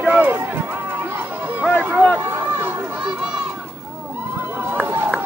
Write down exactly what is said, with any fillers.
Go! Hey, Brooke!